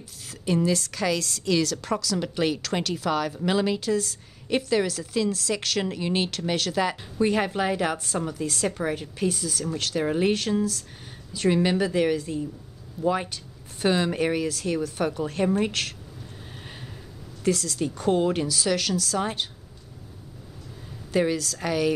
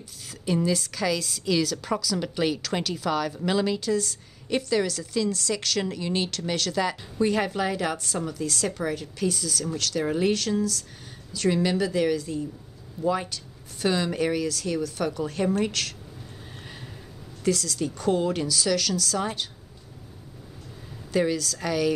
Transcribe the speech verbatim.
in this case is approximately twenty-five millimetres. If there is a thin section, you need to measure that. We have laid out some of these separated pieces in which there are lesions. As you remember, there is the white firm areas here with focal hemorrhage. This is the cord insertion site. There is a